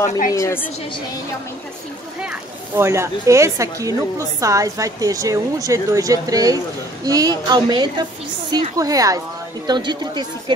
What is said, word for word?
A meninas, partir do G G ele aumenta cinco reais. Olha, esse aqui no plus size vai ter G um, G dois, G três e aumenta cinco reais. Então de trinta e cinco